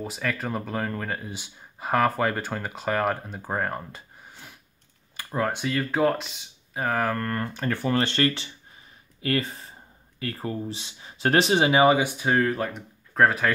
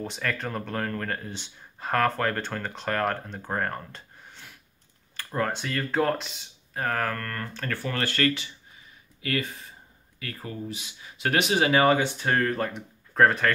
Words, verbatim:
force acted on the balloon when it is halfway between the cloud and the ground. Right, so you've got um, in your formula sheet F equals, so this is analogous to like the gravitation